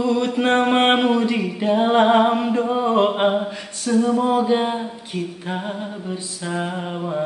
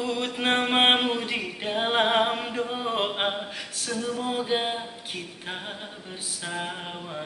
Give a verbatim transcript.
Namamu di dalam doa, semoga kita bersama.